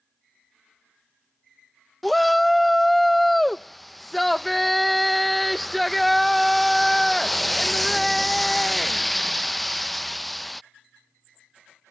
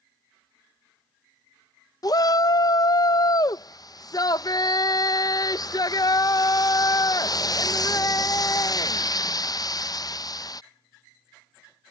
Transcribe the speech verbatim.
Woo! Selfie Sugar in the ring!